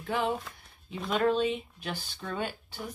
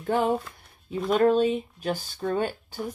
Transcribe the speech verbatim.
go. You literally just screw it to the